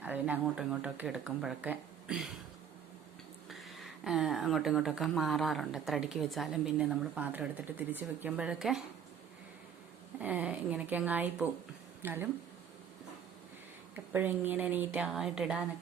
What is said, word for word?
അത് പിന്നെ അങ്ങോട്ടും ഇങ്ങോട്ടൊക്കെ എടുക്കുമ്പോഴൊക്കെ അങ്ങോട്ടും ഇങ്ങോട്ടൊക്കെ മാറാറുണ്ട്. എത്ര അടുക്കി വെച്ചാലും പിന്നെ നമ്മൾ പാത്രം എടുത്തിട്ട് തിരിച്ച് വെക്കുമ്പോഴൊക്കെ ഇങ്ങനെയൊക്കെ അങ്ങായിപ്പോവും. എന്നാലും എപ്പോഴും ഇങ്ങനെ നീറ്റായിട്ടിടാനൊക്കെ